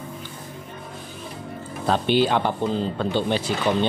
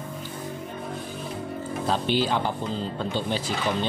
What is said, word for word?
Tapi apapun bentuk magicomnya